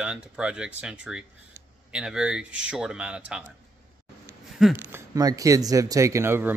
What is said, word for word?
done to Project Century in a very short amount of time. My kids have taken over